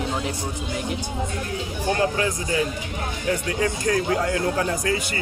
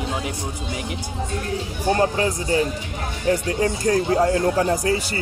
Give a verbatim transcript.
not able to make it? Former President, as the M K, we are an organization